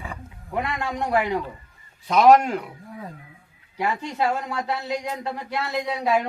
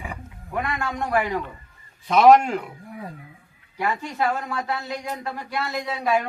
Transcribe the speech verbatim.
કોના નામનો ગાયણો? સાવન. ક્યાંથી સાવન માતાને લઈ જાય તમે ક્યાં લઈ જાય ગાયણો?